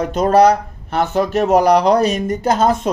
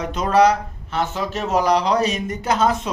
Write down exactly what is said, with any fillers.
थोड़ा हासोके বলা হয় হিন্দিতে হাসো।